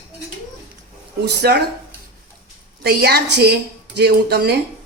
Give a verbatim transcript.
ઉસળ તૈયાર છે, જે હું તમને